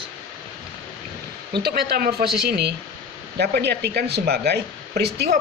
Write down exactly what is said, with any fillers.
Untuk metamorfosis ini dapat diartikan sebagai peristiwa